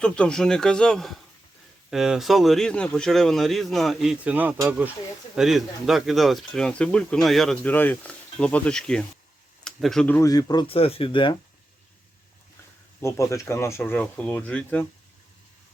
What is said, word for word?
Хто б там що не казав, сало різне, почеревина різна і ціна також різна. Так, кидалась Петрівна цибульку, ну а я розбираю лопаточки. Так що, друзі, процес іде. Лопаточка наша вже охолоджується.